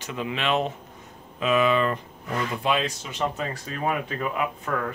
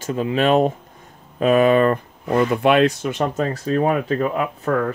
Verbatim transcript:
to the mill uh, or the vise or something, so you want it to go up first.